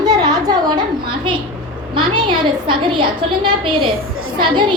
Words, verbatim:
இந்த ராஜாவோட மகன் மகன் யாரு? சகரியா. சொல்லுங்க பேரு. சகரி